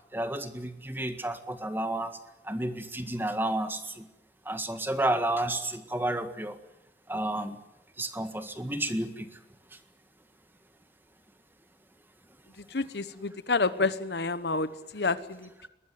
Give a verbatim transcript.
They are going to give you, give you a transport allowance and maybe feeding allowance too, and some several allowance to cover up your um, discomfort. So, which will you pick? The truth is, with the kind of person I am, I would still actually pick.